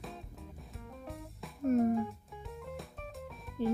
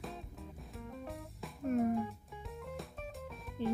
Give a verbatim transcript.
Hmm.